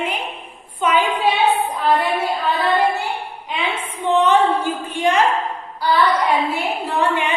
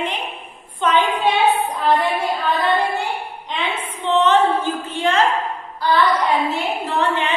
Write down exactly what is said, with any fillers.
five S R N A, R R N A and small nuclear R N A known as